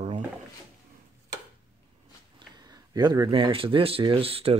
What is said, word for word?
The other advantage to this is, instead